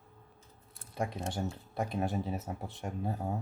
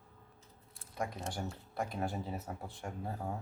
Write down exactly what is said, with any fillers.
Takie narzędzie, takie narzędzie jest nam potrzebne. O.